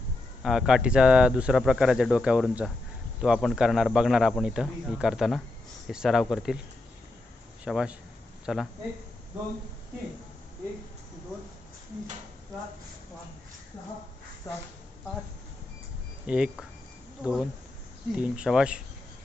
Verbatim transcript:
काठीचा दुसरा प्रकार आहे डोक्यावरूनचा, तो आपण करणार बघणार आपण इथं ही करताना. हे सराव करतील. शाबाश. चला. एक दोन तीन एक दोन तीन चार पाच सहा सात आठ एक दोन तीन. शाबाश.